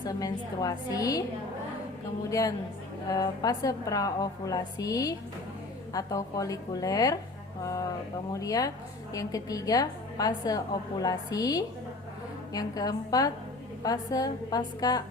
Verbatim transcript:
fase menstruasi, kemudian uh, fase praovulasi atau folikuler, uh, kemudian yang ketiga fase ovulasi, yang keempat fase pasca